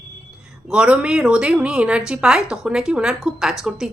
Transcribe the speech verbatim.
গরমে রোদে উনি এনার্জি পায়, তখন নাকি ওনার খুব কাজ করতে